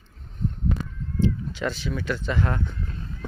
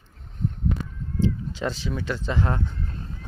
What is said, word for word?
चारशे मीटरचा हा